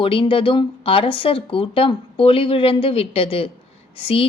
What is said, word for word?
ஒடிந்ததும் அரசர் கூட்டம் பொலிவிழந்து விட்டது. சீ